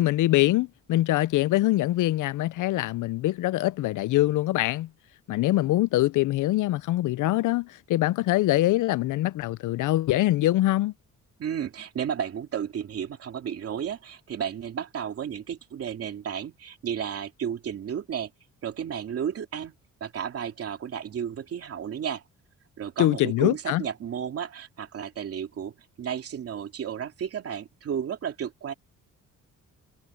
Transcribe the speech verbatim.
Mình đi biển, mình trò chuyện với hướng dẫn viên nha, mới thấy là mình biết rất là ít về đại dương luôn các bạn. Mà nếu mà muốn tự tìm hiểu nha mà không có bị rối đó, thì bạn có thể gợi ý là mình nên bắt đầu từ đâu dễ hình dung không? Ừm, nếu mà bạn muốn tự tìm hiểu mà không có bị rối á, thì bạn nên bắt đầu với những cái chủ đề nền tảng như là chu trình nước nè, rồi cái mạng lưới thức ăn và cả vai trò của đại dương với khí hậu nữa nha. Rồi có Chu một cái trình nước cuốn hả? sách nhập môn á, hoặc là tài liệu của National Geographic các bạn, thường rất là trực quan